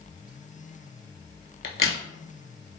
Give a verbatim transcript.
(no speech)